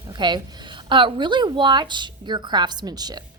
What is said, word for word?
okay? Uh, really watch your craftsmanship.